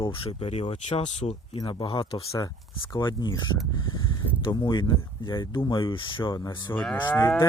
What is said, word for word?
довший період часу і набагато все складніше. Тому я й думаю, що на сьогоднішній день